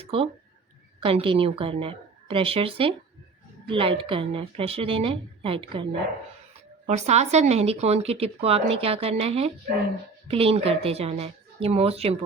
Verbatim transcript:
इसको कंटिन्यू करना है, प्रेशर से लाइट करना है, प्रेशर देना है, लाइट करना है। और साथ साथ मेहंदी कोन की टिप को आपने क्या करना है, क्लीन करते जाना है। ये मोस्ट इम्पोर्टेंट